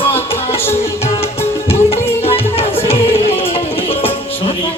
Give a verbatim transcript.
কথা শুনে